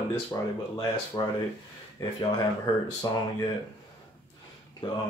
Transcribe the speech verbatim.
this Friday, but last Friday. If y'all haven't heard the song yet, the um,